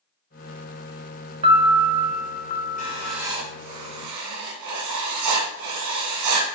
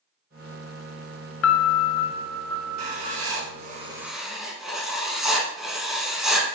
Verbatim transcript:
(no speech)